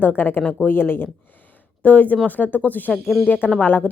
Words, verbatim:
দরকার কেন কইয়া লইয়েন। তো ওই যে মশলা তো কচু শাক দিয়ে কেন ভালো করে